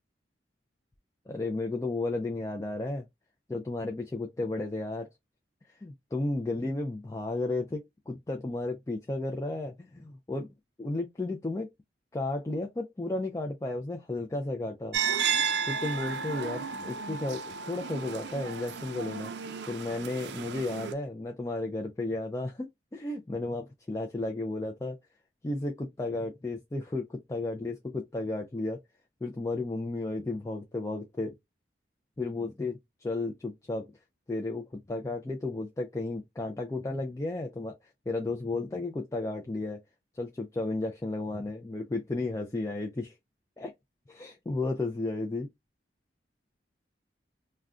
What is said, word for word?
अरे मेरे को तो वो वाला दिन याद आ रहा है जब तुम्हारे पीछे कुत्ते पड़े थे यार। तुम गली में भाग रहे थे, कुत्ता तुम्हारे पीछा कर रहा है, और लिटरली तुम्हें काट लिया, पर पूरा नहीं काट पाया, उसने हल्का सा काटा। फिर तुम बोलते हो यार उसकी शायद थोड़ा सा हो जाता है, इंजेक्शन का लेना। फिर मैंने, मुझे याद है मैं तुम्हारे घर पे गया था। मैंने वहां पे चिल्ला चिल्ला के बोला था कि इसे कुत्ता काट दिया, इसने फिर कुत्ता काट लिया, इसको कुत्ता काट लिया। फिर तुम्हारी मम्मी आई थी भागते भागते। फिर बोलती है चल चुपचाप, तेरे को कुत्ता काट ली तो बोलता है कहीं कांटा कूटा लग गया है तुम्हारा, तेरा दोस्त बोलता है कि कुत्ता काट लिया है, चल चुपचाप इंजेक्शन लगवाने। मेरे को इतनी हंसी आई थी। बहुत हंसी आई थी।